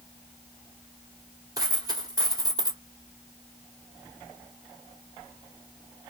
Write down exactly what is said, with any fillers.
(no speech)